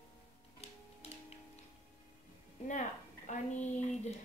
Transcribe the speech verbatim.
Now, I need